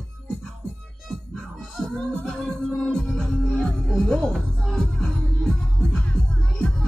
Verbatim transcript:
Oh no!